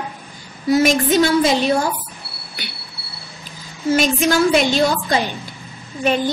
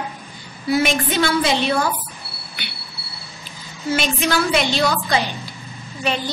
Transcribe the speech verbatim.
maximum value of maximum value of current value